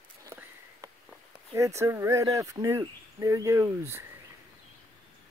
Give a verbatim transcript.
It's a red F newt. There he goes.